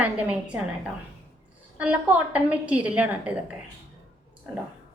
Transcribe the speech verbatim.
Hand മേഡ്സ് ആണ് കേട്ടോ. നല്ല കോട്ടൺ മെറ്റീരിയലാണ് കേട്ടോ ഇതൊക്കെ. കണ്ടോ,